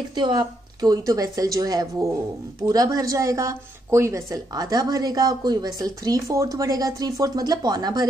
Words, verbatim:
देखते हो आप, कोई तो वेसल जो है वो पूरा भर जाएगा, कोई वेसल आधा भरेगा, कोई वेसल थ्री फोर्थ भरेगा, थ्री फोर्थ मतलब पौना भरेगा।